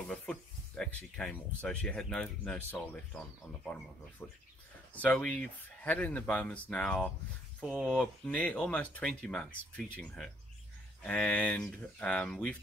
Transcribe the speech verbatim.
her foot actually came off, so she had no no sole left on on the bottom of her foot. So we've had her in the Bowmans now for near almost twenty months treating her, and um, we've